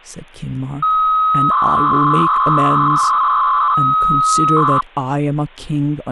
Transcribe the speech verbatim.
said King Mark, "and I will make amends, and consider that I am a king